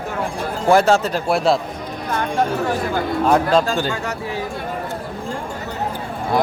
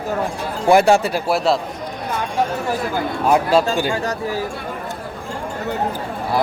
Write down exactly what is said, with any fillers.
কয় দাঁত এটা, কয় দাঁত? আট দাঁত করে।